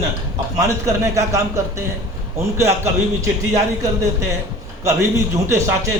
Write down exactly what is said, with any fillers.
अपमानित करने का काम करते हैं। उनके कभी भी चिट्ठी जारी कर देते हैं, कभी भी झूठे साचे